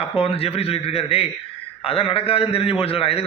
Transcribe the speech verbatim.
அப்போ வந்து ஜெஃப்ரி சொல்லிட்டு இருக்காரு, டேய் அதான் நடக்காதுன்னு தெரிஞ்சு போச்சுடா, எதுக்கு